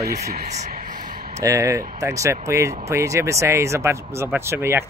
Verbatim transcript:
Philips. E, także poje, pojedziemy sobie i zobacz, zobaczymy, jak